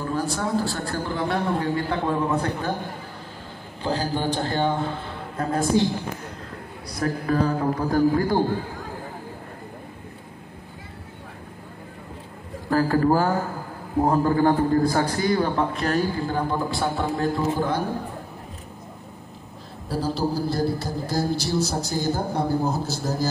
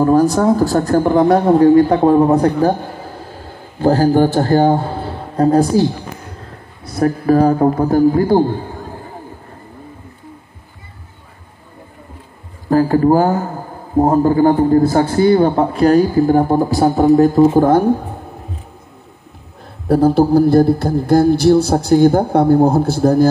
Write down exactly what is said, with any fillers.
Nuansa. Untuk saksi yang pertama kami minta kepada Bapak Sekda Pak Hendra Cahya M S I, Sekda Kabupaten Belitung. Yang kedua, mohon berkenan untuk menjadi saksi Bapak Kiai pimpinan Pondok Pesantren Baitul Quran. Dan untuk menjadikan ganjil saksi kita, kami mohon kesediaannya